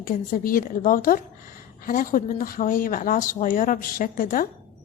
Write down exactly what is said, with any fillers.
جنزبيل البودر، هناخد منه حوالي معلقة صغيرة بالشكل ده.